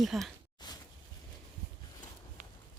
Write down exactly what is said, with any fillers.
นี่ค่ะ